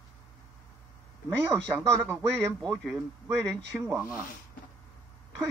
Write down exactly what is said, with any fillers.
没有想到那个威廉伯爵、威廉亲王啊。